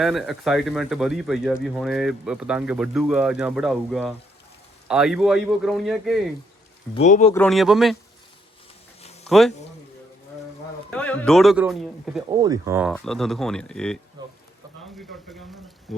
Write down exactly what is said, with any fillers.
ਐਨ excitement ਵਧੀ ਪਈ ਆ ਵੀ ਹੁਣ ਇਹ ਪਤੰਗ ਵੱਢੂਗਾ ਜਾਂ ਵਢਾਊਗਾ। ਆਈ ਬੋ ਆਈ ਬੋ ਕਰਾਉਣੀ ਆ ਕਿ ਬੋ ਬੋ ਕਰਾਉਣੀ ਆ ਪੰਮੇ ਓਏ ਡੋਡੋ ਕਰਾਉਣੀ ਆ ਕਿਤੇ ਉਹ ਦੀ। ਹਾਂ ਤੁਹਾਨੂੰ ਦਿਖਾਉਣੀ ਆ ਇਹ